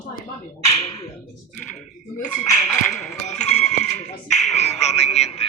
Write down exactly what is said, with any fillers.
Running into